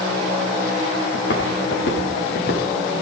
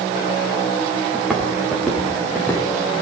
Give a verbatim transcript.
(no speech)